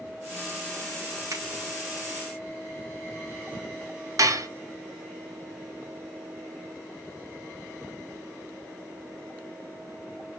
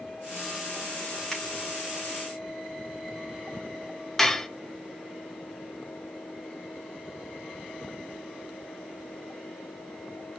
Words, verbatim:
(no speech)